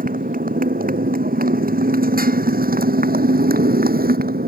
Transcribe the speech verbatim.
(no speech)